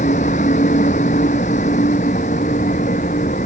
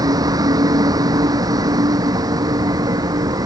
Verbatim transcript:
(no speech)